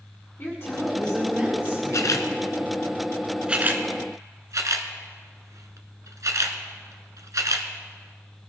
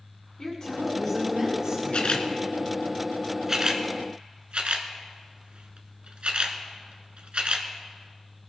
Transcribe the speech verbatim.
Your tub is a mess.